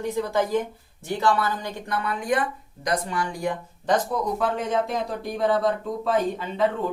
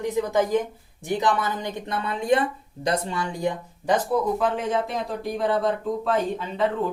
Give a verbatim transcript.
जल्दी से बताइए, जी का मान हमने कितना मान लिया, दस मान लिया। दस को ऊपर ले जाते हैं तो टी बराबर टू पाई अंडर रूट